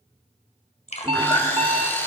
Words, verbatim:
(no speech)